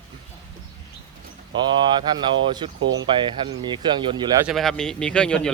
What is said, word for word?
พอท่านเอาชุดโครงไปท่านมีเครื่องยนต์อยู่แล้วใช่ไหมครับมีมีเครื่องยนต์อยู่